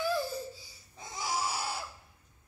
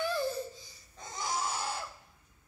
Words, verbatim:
(no speech)